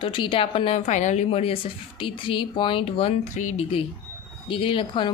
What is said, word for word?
તો થીટા આપણને ફાઇનલી મળી જશે fifty three point one three degree degree લખવાનું